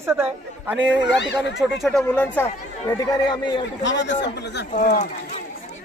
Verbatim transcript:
दिसत आहे आणि या ठिकाणी छोटे छोटे मुलांचा या ठिकाणी आम्ही या ठिकाणी